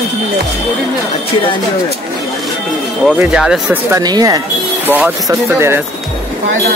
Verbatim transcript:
अच्छी रेंज में, वो भी ज्यादा सस्ता नहीं है, बहुत सस्ता दे रहे हैं।